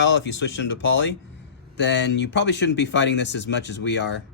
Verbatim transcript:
If you switch them to poly, then you probably shouldn't be fighting this as much as we are.